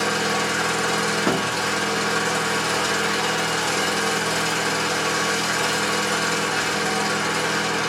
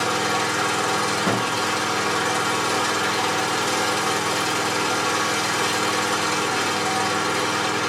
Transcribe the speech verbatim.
(no speech)